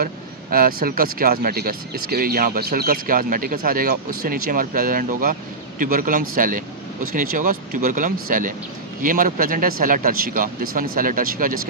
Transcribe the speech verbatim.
Sulcus क्याज़मेटिकस, इसके यहाँ पर सल्कस क्याज़मेटिकस आ जाएगा। उससे नीचे हमारा प्रेजेंट होगा ट्यूबरकुलम सेले, उसके नीचे होगा ट्यूबरकुलम सेले। ये हमारा प्रेजेंट है सेला टर्शिका, दिस वन सेला टर्शिका, जिसके